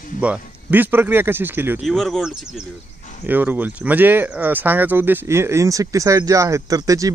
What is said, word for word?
बर. बीज प्रक्रिया कशीच केली होती? इव्हर गोल्डची केली होती. एव्हर गोल्डची. म्हणजे सांगायचा उद्देश इन्सेक्टिसाइड जे आहेत तर त्याची